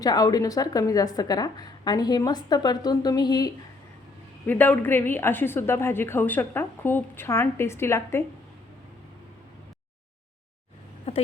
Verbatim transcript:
च्या आवडीनुसार कमी जास्त करा। आणि हे मस्त परतून तुम्ही ही विदाऊट ग्रेव्ही अशी सुद्धा भाजी खाऊ शकता, खूप छान टेस्टी लागते।